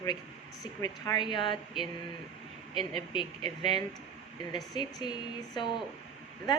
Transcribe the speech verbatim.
secretariat in in a big event in the city. So that